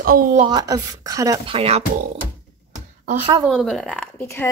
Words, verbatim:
a lot of cut up pineapple. I'll have a little bit of that because